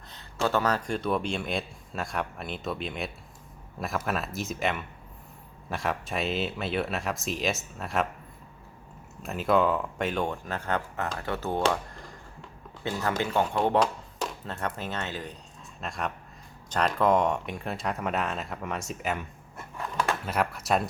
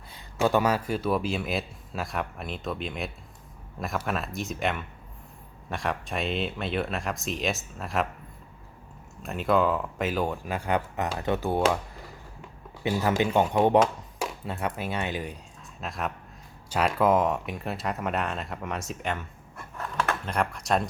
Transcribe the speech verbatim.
ตัวต่อมาคือตัว บี เอ็ม เอส นะครับอันนี้ตัว บี เอ็ม เอส นะครับขนาดยี่สิบแอมป์นะครับใช้ไม่เยอะนะครับ โฟร์ เอส นะครับอันนี้ก็ไปโหลดนะครับเจ้าตัวเป็นทำเป็นกล่อง power box นะครับง่ายๆเลยนะครับชาร์จก็เป็นเครื่องชาร์จธรรมดานะครับประมาณสิบแอมป์นะครับชั้น